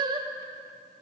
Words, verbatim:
(no speech)